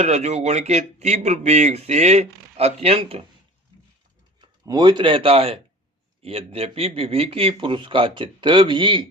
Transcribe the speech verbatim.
रजोगुण के तीव्र वेग से अत्यंत मोहित रहता है। यद्यपि विवेकी पुरुष का चित्त भी